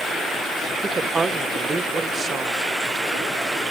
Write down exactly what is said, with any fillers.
He could hardly believe what he saw.